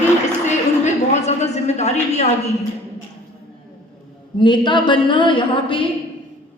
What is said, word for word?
इससे उन पे बहुत ज़्यादा जिम्मेदारी भी आ गई है। नेता बनना यहाँ पे